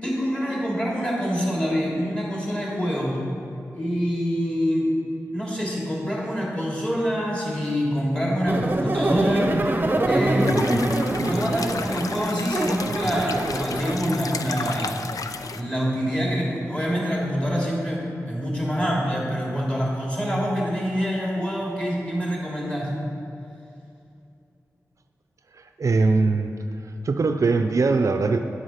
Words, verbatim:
Estoy con ganas de comprarme una consola, ¿ve? Una consola de juego. Y no sé si comprarme una consola, si comprarme una computadora. Eh, todas las juegos así, sino la, digamos, la, la, la utilidad que obviamente la computadora siempre es mucho más amplia, pero en cuanto a las consolas, vos que tenés idea y has jugado, ¿qué, qué me recomendás? Eh, yo creo que hoy en día, la verdad que